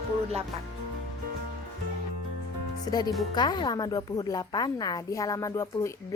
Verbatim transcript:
puluh delapan. Sudah dibuka halaman dua puluh delapan. Nah, di halaman dua puluh